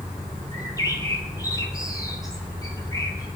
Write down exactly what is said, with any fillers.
(no speech)